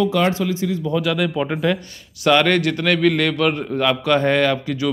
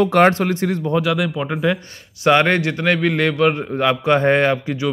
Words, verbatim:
तो कार्ड्स वाली सीरीज बहुत ज़्यादा इंपॉर्टेंट है। सारे जितने भी लेबर आपका है, आपकी जो